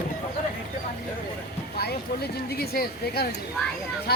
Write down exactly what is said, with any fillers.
পায়ে পড়লে জিন্দগি শেষ, বেকার হয়ে যাবে।